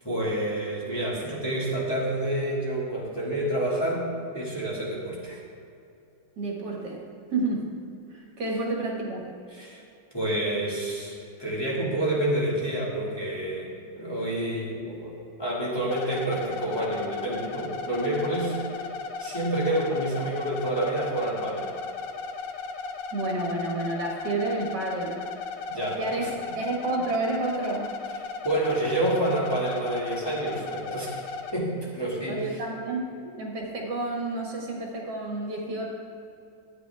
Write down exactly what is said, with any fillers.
Pues mira, fíjate que esta tarde yo cuando termine de trabajar pienso ir a hacer deporte. Pues te diría que un poco depende del día, porque hoy habitualmente practico, bueno, depende, ¿no? Los miércoles siempre quedo con mis amigos de toda la vida a jugar al pádel. Bueno, bueno, bueno, la fiebre del pádel. Ya Ya. eres, eres otro, eres otro. Bueno, yo llevo jugando al pádel más de diez años, entonces, pero Pues yo sí. también. Empecé con, no sé si empecé con dieciocho